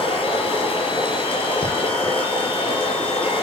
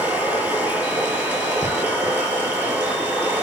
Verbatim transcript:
(no speech)